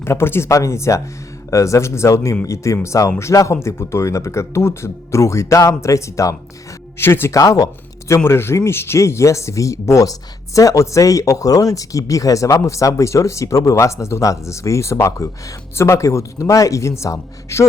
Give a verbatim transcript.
Прапорці спавняться завжди за одним і тим самим шляхом, типу той, наприклад, тут, другий там, третій там. Що цікаво, в цьому режимі ще є свій бос. Це оцей охоронець, який бігає за вами в Subway Surfers і пробує вас наздогнати за своєю собакою. Собаки його тут немає і він сам. Що